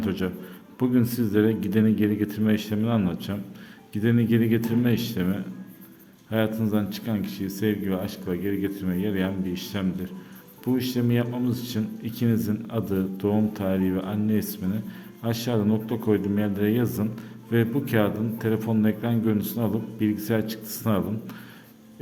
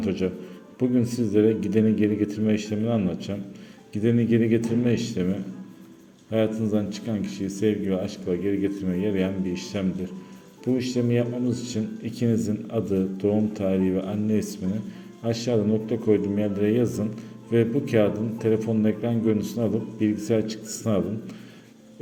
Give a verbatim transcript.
Hocam, bugün sizlere gideni geri getirme işlemini anlatacağım. Gideni geri getirme işlemi, hayatınızdan çıkan kişiyi sevgi ve aşkla geri getirmeye yarayan bir işlemdir. Bu işlemi yapmamız için ikinizin adı, doğum tarihi ve anne ismini aşağıda nokta koyduğum yerlere yazın ve bu kağıdın telefonun ekran görüntüsünü alıp bilgisayar çıktısını alın.